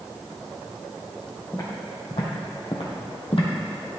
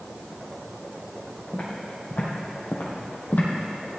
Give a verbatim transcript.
(no speech)